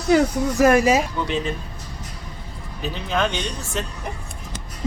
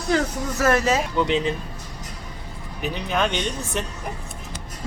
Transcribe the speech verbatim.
Ne yapıyorsunuz öyle? Bu benim. Benim ya, verir misin?